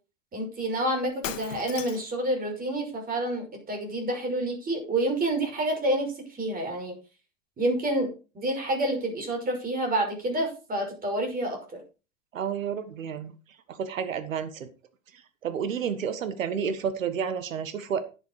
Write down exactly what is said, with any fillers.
أنتِ نوعًا ما كنتِ زهقانة من الشغل الروتيني، ففعلًا التجديد ده حلو ليكِ، ويمكن دي حاجة تلاقي نفسِك فيها، يعني يمكن دي الحاجة اللي تبقي شاطرة فيها بعد كده، فتتطوري فيها أكتر. آه يا رب يعني آخد حاجة advanced. طب قولي لي أنتِ أصلًا بتعملي إيه الفترة دي علشان أشوف وقت